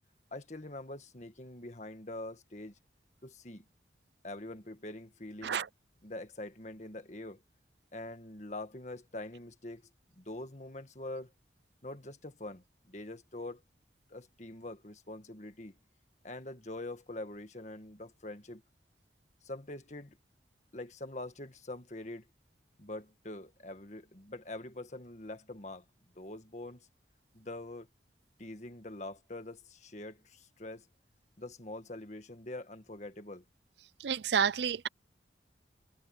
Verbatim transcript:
I still remember sneaking behind the stage to see everyone preparing, feeling the excitement in the air, and laughing at tiny mistakes. Those moments were not just a fun, they just taught us teamwork, responsibility, and the joy of collaboration and the friendship. Some tasted like some lasted, some faded, but uh, every but every person left a mark. Those bonds, the teasing, the laughter, the shared stress, the small celebration, they are unforgettable. Exactly.